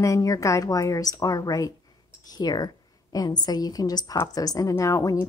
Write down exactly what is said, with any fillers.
then your guide wires are right here. And so you can just pop those in and out when you